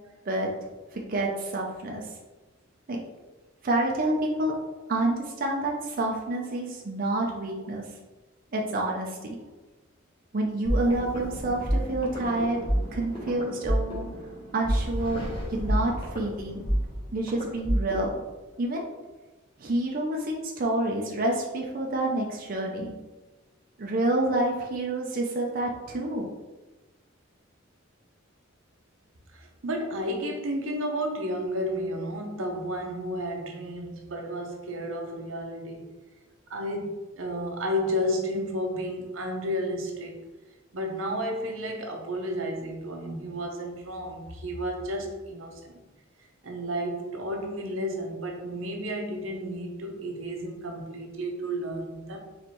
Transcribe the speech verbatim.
but forget softness. Like, fairy tale people understand that softness is not weakness, it's honesty. When you allow yourself to feel tired, confused, or unsure, you're not failing. You're just being real. Even heroes in stories rest before their next journey. Real life heroes deserve that too. But I keep thinking about younger me, you know, the one who had dreams but was scared of reality. I uh, I judged him for being unrealistic, but now I feel like apologizing to him. He wasn't wrong. He was just innocent, and life taught me lesson. But maybe I didn't need to erase him completely to learn them.